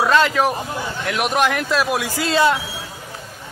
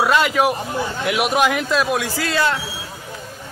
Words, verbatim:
Rayo, el otro agente de policía.